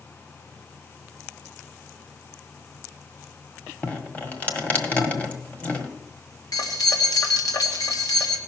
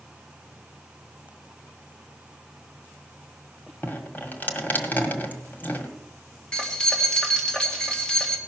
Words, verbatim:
(no speech)